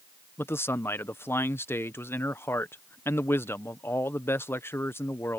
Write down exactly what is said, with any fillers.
But the sunlight of the flying stage was in her heart, and the wisdom of all the best lecturers in the world